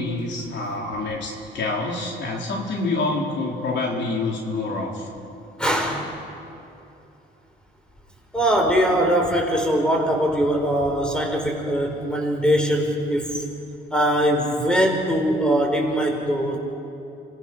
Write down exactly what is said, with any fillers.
uh, amidst chaos and something we all could probably use more of. Uh, they are definitely. So, what about your uh, scientific recommendation if I were to uh, dip my toe